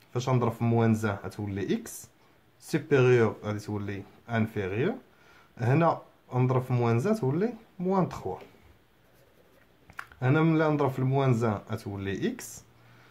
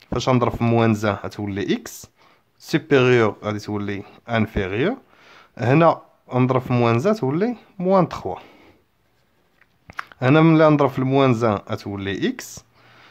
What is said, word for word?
فاش نضرب في موان زان غتولي اكس سوبيريور غادي تولي انفيريور. هنا نضرب في موان زان تولي موان ثلاثة. هنا ملي نضرب في الموان زان غتولي اكس